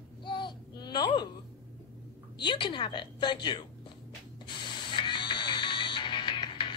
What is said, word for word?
No. You can have it. Thank you.